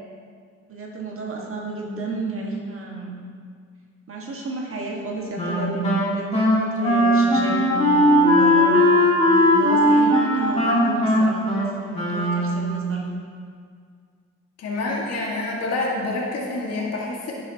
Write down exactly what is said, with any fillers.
بجد الموضوع بقى صعب جدًا، يعني إحنا ما عاشوش هُم الحياة خالص يعتبر، لإن بجد من كتر الشاشات والموبايلات والوسائل اللي إحنا واخدينها الصراحة حاسة إن الموضوع كارثة بالنسبة لهم. كمان يعني أنا بلا باركّز إني باحس